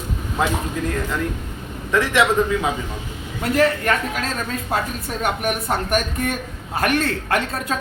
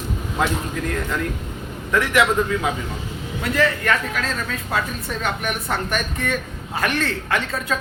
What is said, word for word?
माझी चुकी नाही आहे आणि तरी त्याबद्दल मी माफी मागतो. म्हणजे या ठिकाणी रमेश पाटील साहेब आपल्याला सांगतायत की हल्ली अलीकडच्या